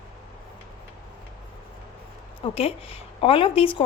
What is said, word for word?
Okay, all of these